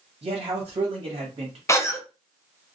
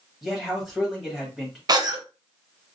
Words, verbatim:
Yet how thrilling it had been